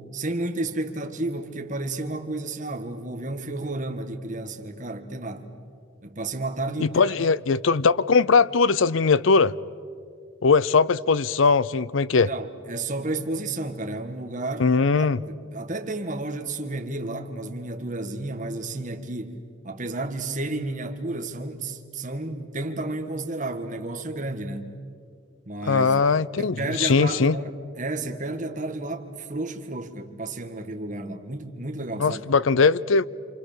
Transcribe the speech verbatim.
sem muita expectativa, porque parecia uma coisa assim, ah, vou, vou ver um ferrorama de criança, né, cara? Que tem nada. Eu passei uma tarde E pode, inteira. e, e tu- dá pra comprar tudo essas miniaturas? Ou é só pra exposição, assim, como é que é? Não, é só para exposição, cara. É um lugar. Hum, Até tem uma loja de souvenir lá com umas miniaturazinhas, mas assim, é que, apesar de serem miniaturas, são, são, tem um tamanho considerável. O negócio é grande, né? Mas ah, você entendi. perde a Sim, tarde sim. lá. É, você perde a tarde lá, frouxo, frouxo, cara, passeando naquele lugar lá. Muito, muito legal, Nossa, sabe? que bacana. Deve ter.